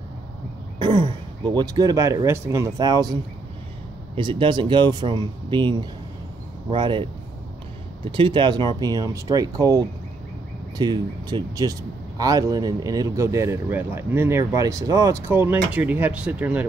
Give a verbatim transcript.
But what's good about it resting on the thousand is it doesn't go from being right at the two thousand R P M straight cold to to just idling, and, and it'll go dead at a red light. And then everybody says, oh, it's cold natured, you have to sit there and let it